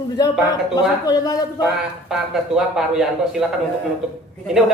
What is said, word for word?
Pak Ketua, Pak, Pak Ketua Pak Ruyanto silakan untuk menutup. Ini udah